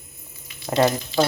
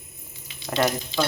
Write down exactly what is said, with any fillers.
ഒരല്പം